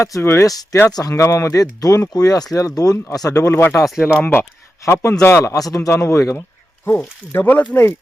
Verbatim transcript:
त्याच वेळेस त्याच हंगामामध्ये दोन कुळी असलेला, दोन असा डबल बाटा असलेला आंबा हा पण जळाला, असा तुमचा अनुभव आहे का? मग हो, डबलच नाही